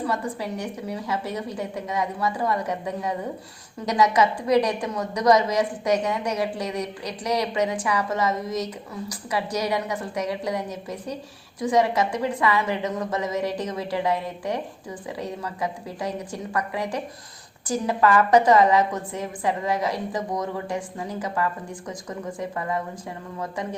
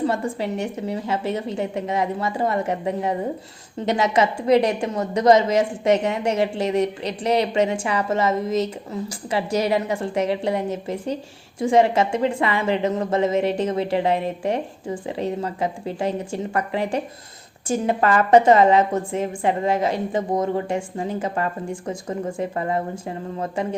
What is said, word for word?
మాతో స్పెండ్ చేస్తే మేము హ్యాపీగా ఫీల్ అవుతాం కదా, అది మాత్రం వాళ్ళకి అర్థం కాదు. ఇంకా నాకు కత్తిపేట అయితే మొద్దు బారిపోయి అసలు తెగనే తెగట్లేదు. ఎట్లే ఎప్పుడైనా చేపలు అవి ఇవి కట్ చేయడానికి అసలు తెగట్లేదు అని చెప్పేసి చూసారా కత్తిపీట సాయం పెట్టడం కూడా భలే వెరైటీగా పెట్టాడు ఆయన అయితే. చూసారా ఇది మా కత్తిపీట. ఇంకా చిన్న పక్కనైతే చిన్న పాపతో అలా కొద్దిసేపు సరదాగా ఇంట్లో బోర్ కొట్టేస్తున్నాను, ఇంకా పాపను తీసుకొచ్చుకొని కొద్దిసేపు అలా ఉంచినాను. మొత్తానికి